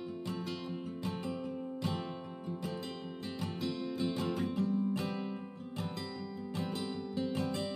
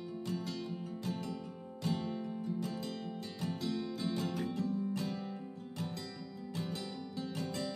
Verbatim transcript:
(no speech)